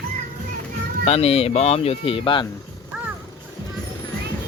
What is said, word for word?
ตอนนี้บอมอยู่ที่บ้าน